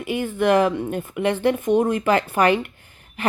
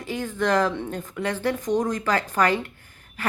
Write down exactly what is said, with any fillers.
is um, less than four we find,